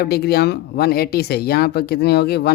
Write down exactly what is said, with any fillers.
degree हम एक सौ अस्सी से यहाँ पर कितनी होगी वन